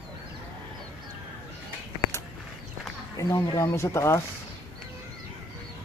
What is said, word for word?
Ayun, marami sa taas.